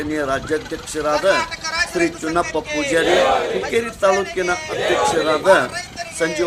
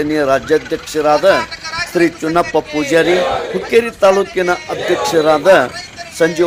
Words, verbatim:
ರಾಜ್ಯಾಧ್ಯಕ್ಷರಾದ ಶ್ರೀ ಚುನ್ನಪ್ಪ ಪೂಜಾರಿ, ಹುಕ್ಕೇರಿ ತಾಲೂಕಿನ ಅಧ್ಯಕ್ಷರಾದ ಸಂಜೀವ್